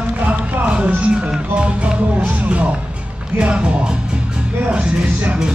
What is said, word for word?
感觉就是很高高高兴哦，你啊看，你也是个社会。